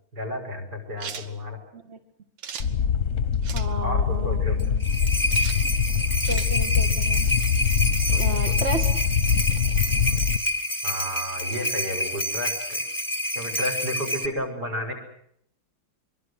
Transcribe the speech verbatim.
गलत है आंसर क्या है तुम्हारा? और कुछ सोचो। ट्रस्ट। हाँ ये सही है बिल्कुल, ट्रस्ट। क्योंकि ट्रस्ट देखो किसी का बनाने